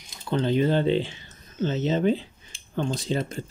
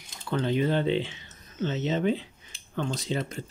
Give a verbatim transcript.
con la ayuda de la llave vamos a ir apretando.